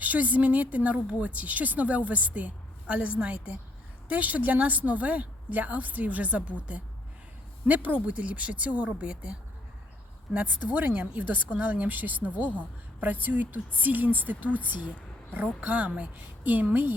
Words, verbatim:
щось змінити на роботі, щось нове увести. Але знайте, те, що для нас нове, для Австрії вже забуте. Не пробуйте ліпше цього робити. Над створенням і вдосконаленням щось нового працюють тут цілі інституції роками, і ми